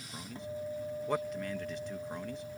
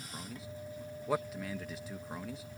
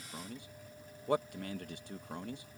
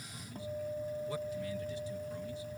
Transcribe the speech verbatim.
cronies. What demanded his two cronies?